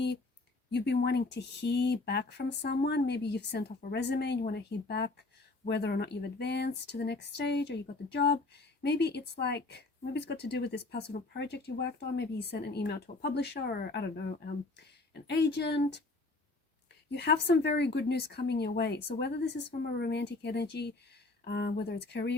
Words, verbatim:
you've been wanting to hear back from someone. Maybe you've sent off a resume, you want to hear back whether or not you've advanced to the next stage or you got the job. Maybe it's like, maybe it's got to do with this personal project you worked on. Maybe you sent an email to a publisher or, I don't know, um, an agent. You have some very good news coming your way. So whether this is from a romantic energy, uh, whether it's career